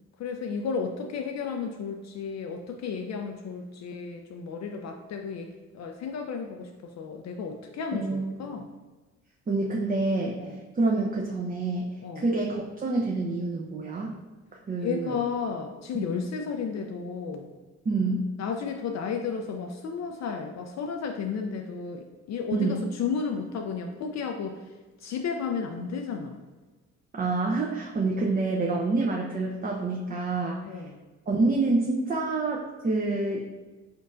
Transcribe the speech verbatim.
그래서 이걸 어떻게 해결하면 좋을지, 어떻게 얘기하면 좋을지 좀 머리를 맞대고 얘기, 아, 생각을 해보고 싶어서 내가 어떻게 하면 음, 좋을까? 언니, 근데 그러면 그 전에 어. 그게 걱정이 되는 이유는 뭐야? 그, 얘가 지금 음, 열세 살인데도 음, 나중에 더 나이 들어서 막 스무 살, 막 서른 살 됐는데도 이 어디 가서 음. 주문을 못하고 그냥 포기하고 집에 가면 안 되잖아. 아, 언니, 근데 내가 언니 말을 들었다 보니까 어. 언니는 진짜 그